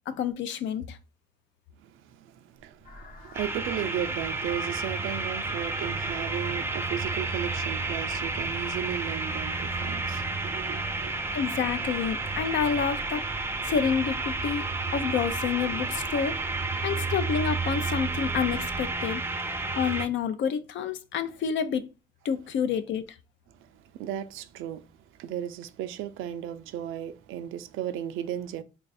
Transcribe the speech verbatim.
accomplishment. I totally get that. There is a certain comfort in having a physical collection, plus you can easily lend them to friends. Exactly, and I love the serendipity of browsing a bookstore and stumbling upon something unexpected. Online algorithms and feel a bit too curated. That's true. There is a special kind of joy in discovering hidden gems.